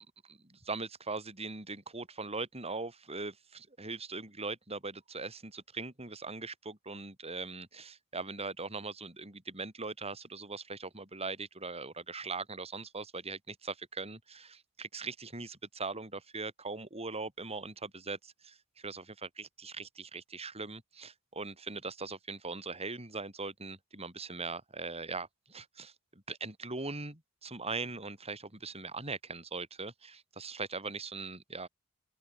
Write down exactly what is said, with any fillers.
sammelst quasi den den Kot von Leuten auf, äh, f hilfst irgendwie Leuten dabei, da zu essen, zu trinken, wirst angespuckt und, ähm, ja, wenn du halt auch noch mal so irgendwie Dement-Leute hast oder so was, vielleicht auch mal beleidigt oder oder geschlagen oder sonst was, weil die halt nichts dafür können. Kriegst richtig miese Bezahlung dafür, kaum Urlaub, immer unterbesetzt. Ich finde das auf jeden Fall richtig, richtig, richtig schlimm und finde, dass das auf jeden Fall unsere Helden sein sollten, die mal 'n bisschen mehr, äh, ja, be entlohnen zum einen und vielleicht auch 'n bisschen mehr anerkennen sollte, dass es vielleicht einfach nicht so 'n, ja